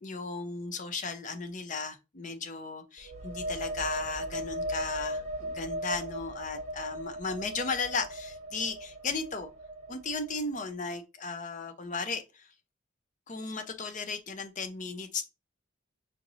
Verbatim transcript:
yung social ano nila medyo hindi talaga gano'n kaganda 'no at, ah, ma ma medyo malala. 'Di ganito, unti-untiin mo like, ah, kunwari kung mato-tolerate niya ng ten minutes